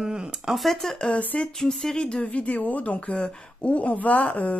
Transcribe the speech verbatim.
En fait, euh, c'est une série de vidéos donc euh, où on va euh,